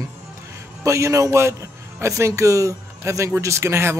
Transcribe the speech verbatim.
But you know what? I think uh, I think we're just gonna have